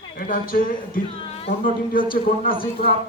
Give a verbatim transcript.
এটা হচ্ছে অন্য টিমটি হচ্ছে কন্যাশ্রী ক্লাব